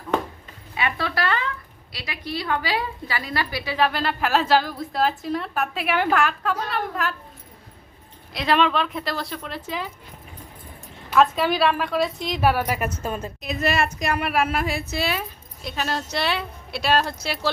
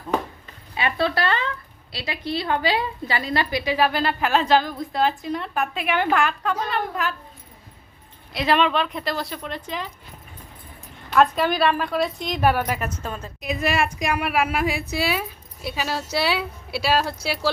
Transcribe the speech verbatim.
এতটা এটা কি হবে জানি না, পেটে যাবে না ফেলা যাবে বুঝতে পারছি না। তার থেকে আমি ভাত খাবো না, আমি ভাত এই যে আমার বর খেতে বসে পড়েছে। আজকে আমি রান্না করেছি, দাঁড়া দেখাচ্ছি তোমাদের। এই যে আজকে আমার রান্না হয়েছে, এখানে হচ্ছে এটা হচ্ছে